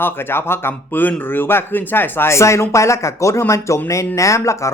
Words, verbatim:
เขาก็จะเอาผักกำปืนหรือว่าขึ้นช่ายใส่ใส่ลงไปแล้วก็กดให้มันจมในน้ำแล้วก็